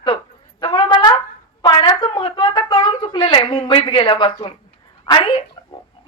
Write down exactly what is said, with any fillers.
त्यामुळे मला पाण्याचं महत्व आता कळून चुकलेलं आहे मुंबईत गेल्यापासून. आणि